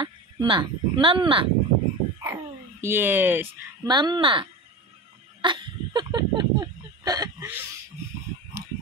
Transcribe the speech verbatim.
Ma. Mama. Yes. Mama.